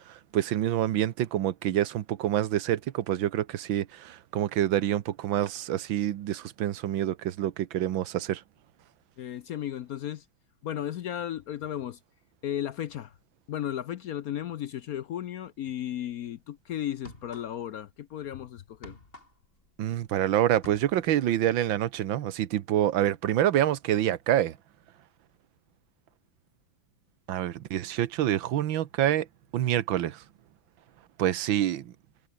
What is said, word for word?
pues el mismo ambiente como que ya es un poco más desértico, pues yo creo que sí, como que daría un poco más así de suspenso, miedo, que es lo que queremos hacer. Eh, sí, amigo, entonces, bueno, eso ya ahorita vemos. Eh, la fecha. Bueno, la fecha ya la tenemos, dieciocho de junio. ¿Y tú qué dices para la hora? ¿Qué podríamos escoger? Mm, para la hora, pues yo creo que es lo ideal en la noche, ¿no? Así tipo, a ver, primero veamos qué día cae. A ver, dieciocho de junio cae un miércoles. Pues sí,